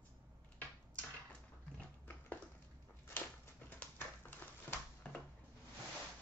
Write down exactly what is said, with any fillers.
(no speech)